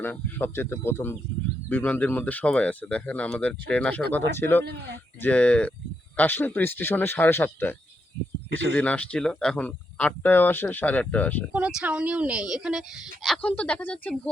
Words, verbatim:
না সবচেয়ে প্রথম বিভ্রান্তির মধ্যে সবাই আছে। দেখেন আমাদের ট্রেন আসার কথা ছিল যে কাশীনাথপুর স্টেশনে সাড়ে সাতটায়, কিছুদিন আসছিল, এখন আটটায় আসে, সাড়ে আটটায় আসে, কোনো ছাউনিও নেই এখানে। এখন তো দেখা যাচ্ছে